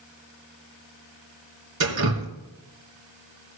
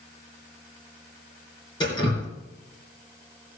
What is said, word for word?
(no speech)